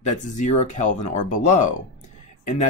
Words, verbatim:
that's zero Kelvin or below. And that